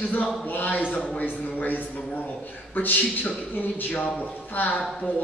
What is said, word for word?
She's not wise always in the ways of the world, but she took any job with five boys.